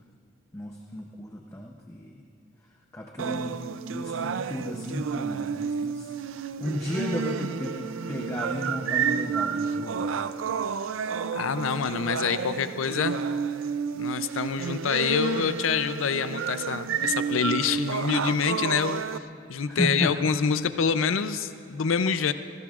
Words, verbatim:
não, não curto tanto e capturou tudo assim. Um dia eu vou ter que pegar e montar uma legal. Ah não, mano, mas aí qualquer coisa nós estamos juntos aí, eu, eu te ajudo aí a montar essa, essa playlist humildemente, né? Eu juntei aí algumas músicas pelo menos do mesmo jeito.